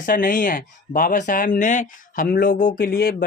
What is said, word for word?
ऐसा नहीं है। बाबा साहब ने हम लोगों के लिए